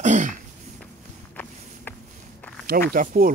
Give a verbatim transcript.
Uite, acolo.